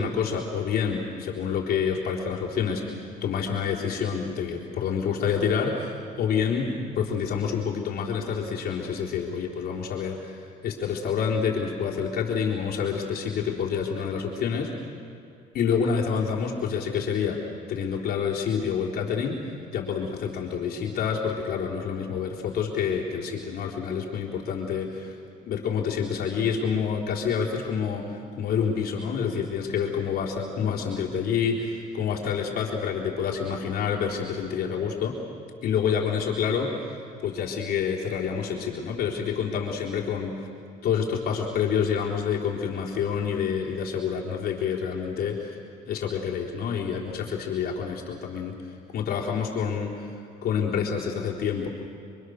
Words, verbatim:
una cosa, o bien, según lo que os parezcan las opciones, tomáis una decisión de por dónde os gustaría tirar, o bien profundizamos un poquito más en estas decisiones, es decir, oye, pues vamos a ver este restaurante que nos puede hacer el catering, vamos a ver este sitio que podría ser una de las opciones, y luego una vez avanzamos, pues ya sí que sería, teniendo claro el sitio o el catering, ya podemos hacer tanto visitas, porque claro, no es lo mismo ver fotos que, que el sitio, ¿no? Al final es muy importante ver cómo te sientes allí, es como casi a veces como, como ver un piso, ¿no? Es decir, tienes que ver cómo vas, a, cómo vas a sentirte allí, cómo va a estar el espacio para que te puedas imaginar, ver si te sentirías a gusto, y luego ya con eso claro, pues ya sí que cerraríamos el sitio, ¿no? Pero sí que contamos siempre con todos estos pasos previos, digamos, de confirmación y de, y de asegurarnos de que realmente es lo que queréis, ¿no? Y hay mucha flexibilidad con esto también, como trabajamos con, con empresas desde hace tiempo.